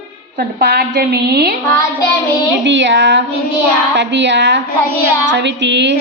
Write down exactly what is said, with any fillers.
పాడ్యమి, ద్వితీయ, తదియ, చవితి,